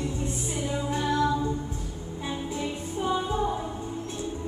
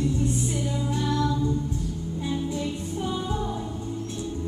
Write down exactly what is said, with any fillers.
We sit around